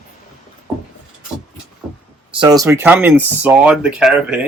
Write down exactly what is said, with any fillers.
So as we come inside the caravan,